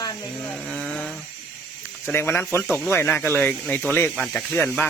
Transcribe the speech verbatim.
บ้านเลยด้วยแสดงวันนั้นฝนตกด้วยนะก็เลยในตัวเลขมันจะเคลื่อนบ้าง